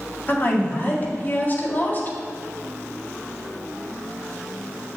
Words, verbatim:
Am I mad? He asked at last.